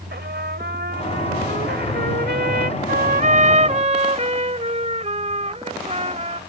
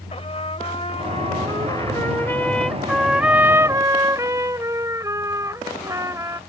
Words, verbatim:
(no speech)